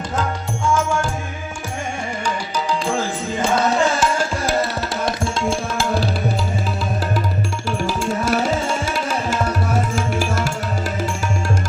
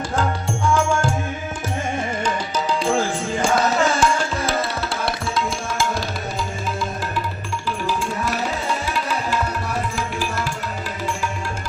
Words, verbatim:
(no speech)